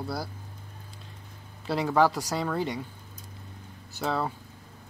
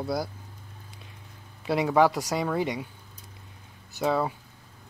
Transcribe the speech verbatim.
bit, getting about the same reading. So